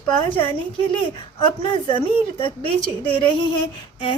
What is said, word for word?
पा जाने के लिए अपना ज़मीर तक बेच दे रहे हैं।